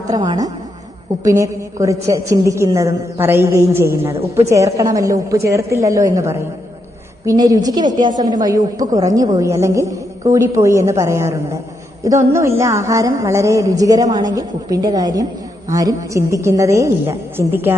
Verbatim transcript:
മാത്രമാണ് ഉപ്പിനെ കുറിച്ച് ചിന്തിക്കുന്നതും പറയുകയും ചെയ്യുന്നത്. ഉപ്പ് ചേർക്കണമല്ലോ, ഉപ്പ് ചേർത്തില്ലല്ലോ എന്ന് പറയും. പിന്നെ രുചിക്ക് വ്യത്യാസം വരുമ്പോൾ അയ്യോ ഉപ്പ് കുറഞ്ഞു പോയി അല്ലെങ്കിൽ കൂടിപ്പോയി എന്ന് പറയാറുണ്ട്. ഇതൊന്നുമില്ല. ആഹാരം വളരെ രുചികരമാണെങ്കിൽ ഉപ്പിന്റെ കാര്യം ആരും ചിന്തിക്കുന്നതേ ഇല്ല, ചിന്തിക്കാ